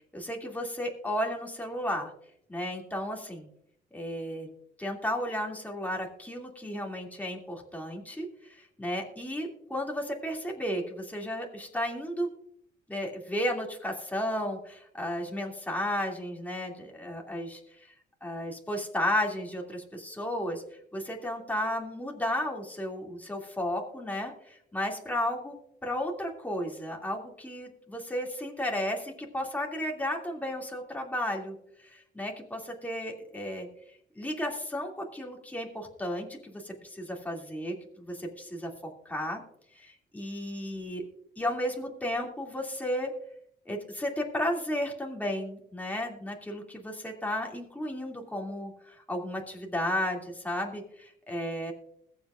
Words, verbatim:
Eu sei que você olha no celular, né, então assim, eh, tentar olhar no celular aquilo que realmente é importante, né, e quando você perceber que você já está indo, eh, ver a notificação, as mensagens, né, de a as as postagens de outras pessoas, você tentar mudar o seu o seu foco, né, mais para algo para outra coisa, algo que você se interesse e que possa agregar também ao seu trabalho, né, que possa ter, eh, ligação com aquilo que é importante, que você precisa fazer, que você precisa focar, e e ao mesmo tempo você, eh, você ter prazer também, né, naquilo que você está incluindo como alguma atividade, sabe. Eh